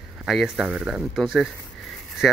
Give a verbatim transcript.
ahí está, ¿verdad? Entonces